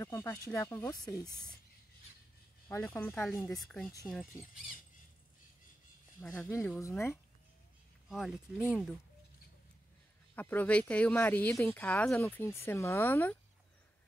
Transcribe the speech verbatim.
Vou compartilhar com vocês. Olha como tá lindo esse cantinho aqui. Tá maravilhoso, né? Olha que lindo. Aproveitei o marido em casa no fim de semana.